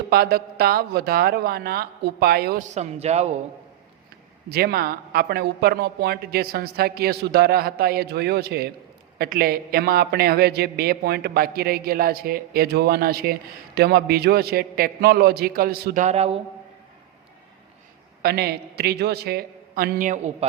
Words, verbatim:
ઉત્પાદકતા વધારવાના ઉપાયો સમજાવો. જેમાં આપણે ઉપરનો પોઈન્ટ જે સંસ્થાકીય સુધારા હતા એ જોયો છે, એટલે એમાં આપણે હવે જે બે પોઈન્ટ બાકી રહી ગયેલા છે એ જોવાના છે. તો એમાં બીજો છે ટેકનોલોજીકલ સુધારાઓ અને ત્રીજો છે અન્ય ઉપાય.